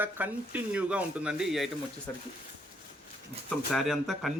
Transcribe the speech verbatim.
కంటిన్యూగా ఉంటుందండి ఈ ఐటమ్ వచ్చేసరికి. మొత్తం శారీ అంతా కన్